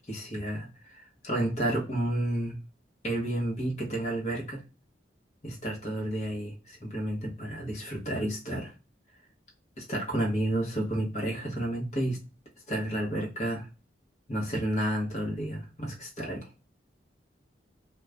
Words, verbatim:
Quisiera rentar un Airbnb que tenga alberca y estar todo el día ahí simplemente para disfrutar y estar, estar con amigos o con mi pareja solamente y estar en la alberca, no hacer nada en todo el día más que estar ahí.